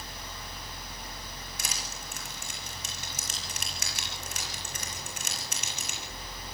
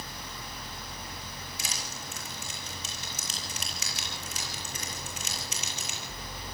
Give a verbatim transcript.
(no speech)